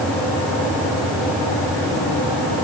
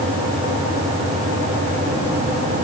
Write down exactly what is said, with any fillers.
(no speech)